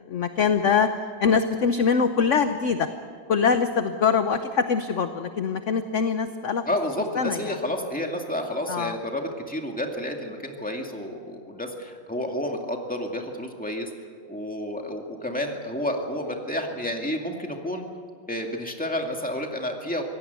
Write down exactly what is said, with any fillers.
المكان ده الناس بتمشي منه وكلّها جديدة، كلّها لسه بتجرّب وأكيد هتمشي برضه، لكن المكان التاني ناس بقى لها آه خمستاشر بالضبط، سَنة الناس هي يعني. خلاص هي الناس بقى خلاص هي آه. جرّبت كتير وجات فلقت المكان كويس و و والناس هو هو متقدّر وبياخد فلوس كويس و و وكمان هو هو مرتاح يعني إيه، ممكن يكون آآ بنشتغل مثلًا أقول لك أنا في